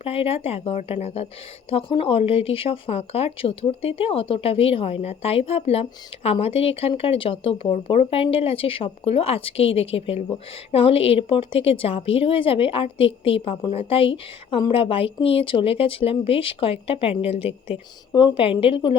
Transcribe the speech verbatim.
প্রায় রাত এগারোটা নাগাদ। তখন অলরেডি সব ফাঁকা, আর চতুর্থীতে অতটা ভিড় হয় না। তাই ভাবলাম আমাদের এখানকার যত বড় বড় প্যান্ডেল আছে সবগুলো আজকেই দেখে ফেলবো, নাহলে এরপর থেকে যা ভিড় হয়ে যাবে আর দেখতেই পাবো না। তাই আমরা বাইক নিয়ে চলে গেছিলাম বেশ কয়েকটা প্যান্ডেল দেখতে, এবং প্যান্ডেলগুলো